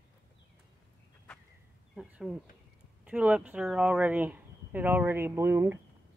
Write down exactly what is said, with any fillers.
Some tulips are already, it already bloomed.